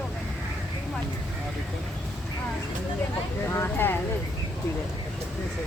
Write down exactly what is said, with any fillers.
ਹਾਂ ਹੈ